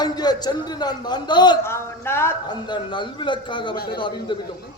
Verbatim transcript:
அங்கே சென்று நான் மாண்டால் அந்த நல்விளக்காக அவர்கள் அறிந்துவிடும்.